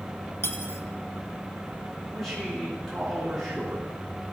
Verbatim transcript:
Was she tall or short?